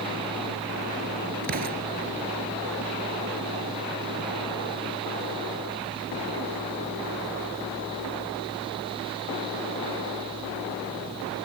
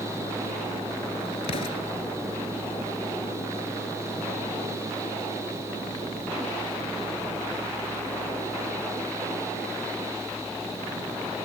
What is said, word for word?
(no speech)